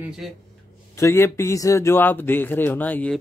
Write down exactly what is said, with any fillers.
नीचे। तो ये पीस जो आप देख रहे हो ना, ये